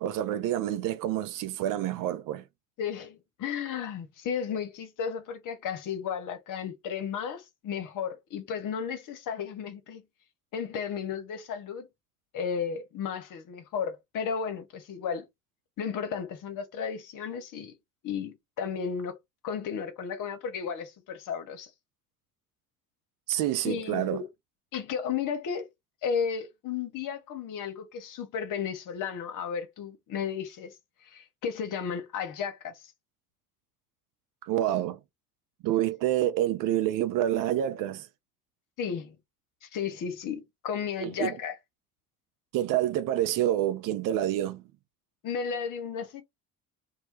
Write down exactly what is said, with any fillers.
O sea, prácticamente es como si fuera mejor, pues. Sí. Sí, es muy chistoso porque acá es igual, acá entre más, mejor. Y pues no necesariamente en términos de salud, eh, más es mejor. Pero bueno, pues igual, lo importante son las tradiciones y, y también no continuar con la comida porque igual es súper sabrosa. Sí, sí, Y, claro. y que, oh, mira que eh, un día comí algo que es súper venezolano, a ver, tú me dices, que se llaman hallacas. Wow. ¿Tuviste el privilegio de probar las hallacas? Sí, sí, sí, sí, comí ¿Y hallacas. qué tal te pareció o quién te la dio? Me la dio una señora